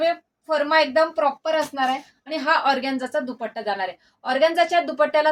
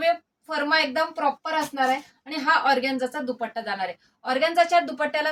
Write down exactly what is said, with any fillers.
फर्मा एकदम प्रॉपर असणार आहे आणि हा ऑर्गॅन्झाचा दुपट्टा जाणार आहे. ऑर्गॅन्झाच्या दुपट्ट्याला